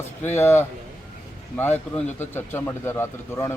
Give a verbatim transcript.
ರಾಷ್ಟ್ರೀಯ ನಾಯಕರ ಜೊತೆ ಚರ್ಚೆ ಮಾಡಿದ್ದಾರೆ ರಾತ್ರಿ ದೂರವಾಣಿ